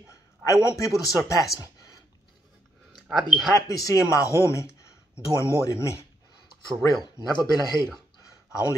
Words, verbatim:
I want people to surpass me. I'd be happy seeing my homie doing more than me. For real, never been a hater. I only